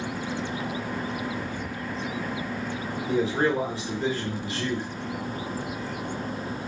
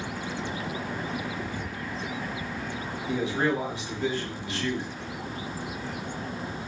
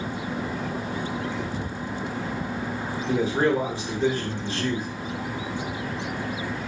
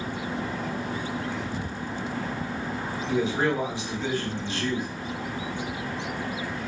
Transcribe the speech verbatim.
He has realized the vision of his youth.